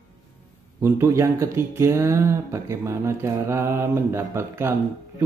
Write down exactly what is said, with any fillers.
Untuk yang ketiga, bagaimana cara mendapatkan